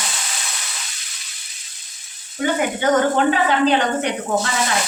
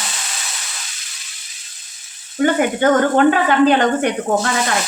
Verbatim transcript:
உள்ளே சேர்த்துட்டு ஒரு ஒன்றரை கரண்டி அளவுக்கு சேர்த்துக்கோங்க. அதை கரெக்ட்